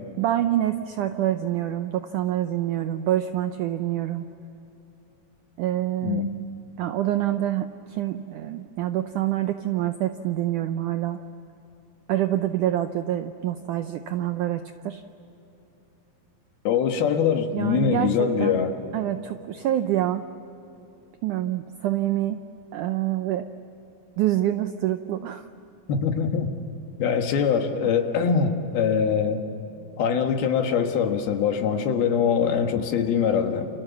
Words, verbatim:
Ben yine eski şarkıları dinliyorum. doksanları dinliyorum. Barış Manço'yu dinliyorum. Ee, yani o dönemde kim, yani doksanlarda kim varsa hepsini dinliyorum hala. Arabada bile radyoda nostalji kanallar açıktır. Ya o şarkılar yani yine güzeldi ya. Evet, çok şeydi ya. Bilmiyorum, samimi e, ve düzgün, usturuplu. Yani şey var. E, e, Aynalı Kemer şarkısı var mesela Barış Manço. Benim o en çok sevdiğim herhalde.